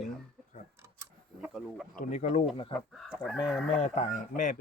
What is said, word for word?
ครับตัวนี้ก็ลูกตัวนี้ก็ลูกนะครับแต่แม่แม่ต่างแม่